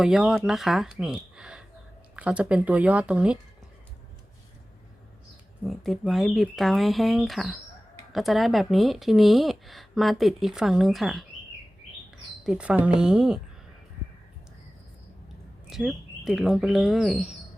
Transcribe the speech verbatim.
ตัวยอดนะคะนี่เขาจะเป็นตัวยอดตรงนี้นี่ติดไว้บีบกาวให้แห้งค่ะก็จะได้แบบนี้ทีนี้มาติดอีกฝั่งหนึ่งค่ะติดฝั่งนี้ชึบติดลงไปเลย